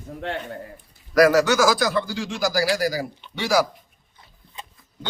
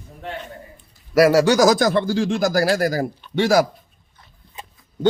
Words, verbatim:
দেখেন দুই দাঁত হচ্ছে সব দুই দুই দাঁত দেখেন দেখেন দুই দাঁত